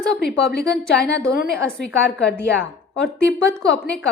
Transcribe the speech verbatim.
of Republican China दोनों ने अस्वीकार कर दिया और तिब्बत को अपने